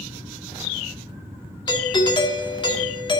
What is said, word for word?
(no speech)